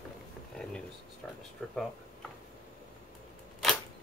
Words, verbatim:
Bad news, it's starting to strip out.